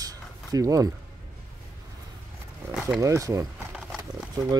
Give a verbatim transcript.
T one. That's a nice one. That's a nice